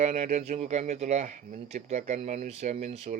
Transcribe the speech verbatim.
Dan sungguh kami telah menciptakan manusia min sulaiman